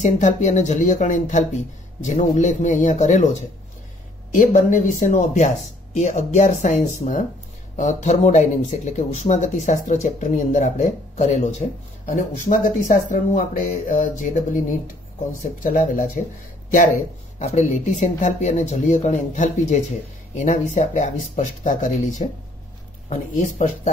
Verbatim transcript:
enthalpy અને જલીયકરણ enthalpy જેનો ઉલ્લેખ મેં અહીંયા કરેલો છે એ બંને વિશેનો અભ્યાસ એ અગિયાર સાયન્સમાં થર્મોડાયનેમિક્સ એટલે કે ઉષ્માગતિશાસ્ત્ર ચેપ્ટરની અંદર આપણે કરેલો છે અને ઉષ્માગતિશાસ્ત્રનું આપણે જેડબલ્યુ નીટ કોન્સેપ્ટ ચલાવેલા છે ત્યારે આપણે લેટિસ એન્થાલ્પી અને જલીયકરણ એન્થાલ્પી જે છે એના વિશે આપણે આવી સ્પષ્ટતા કરેલી છે અને એ સ્પષ્ટતા